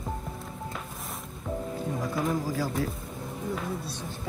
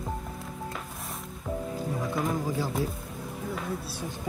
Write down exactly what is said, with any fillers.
On va quand même regarder le réédition.